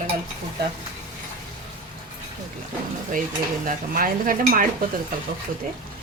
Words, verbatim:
కలుపుకుంటా ఇట్లా ఫ్రై వేగిందాక మా ఎందుకంటే మాడిపోతుంది కలపకపోతే